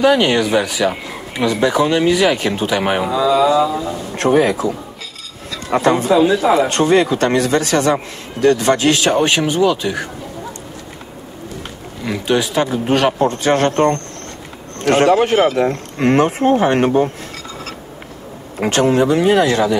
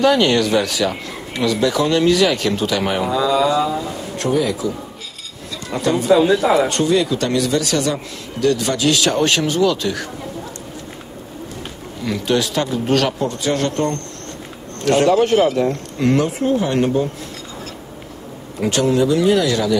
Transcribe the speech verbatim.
To nie jest wersja. Z bekonem i z jajkiem tutaj mają. A... Człowieku. A tam pełny talerz. Człowieku, tam jest wersja za dwadzieścia osiem złotych. To jest tak duża porcja, że to... Ale że... dałeś radę. No słuchaj, no bo... Czemu miałbym nie dać rady?